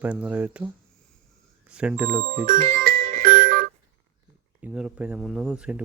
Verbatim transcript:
ರೂಪಾಯಿ ನೂರೈವತ್ತು, ಸೆಂಟ್ ಎಲ್ಲ ಕೆಜಿ ಇನ್ನೂರು ರೂಪಾಯಿಂದ ಮುನ್ನೂರು, ಸೆಂಟ್